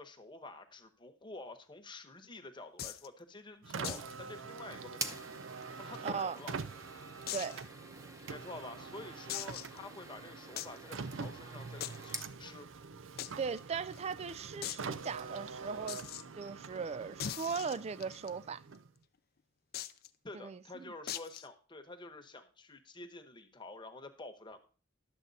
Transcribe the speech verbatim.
手法，只不过从实际的角度来说，它接近，但这是另外一个问题，它太了。对。没错吧？所以说他会把这个手法在李朝身上再进行实施。对，但是他对施施甲的时候，就是说了这个手法。对的，他就是说想，对他就是想去接近李朝，然后再报复他们。